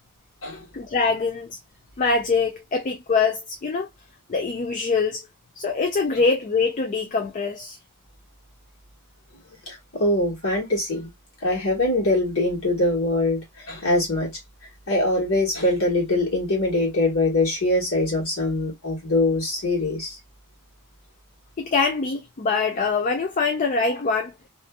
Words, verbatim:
Dragons, magic, epic quests, you know, the usuals. So it's a great way to decompress. Oh, fantasy. I haven't delved into the world as much. I always felt a little intimidated by the sheer size of some of those series. It can be, but uh, when you find the right one,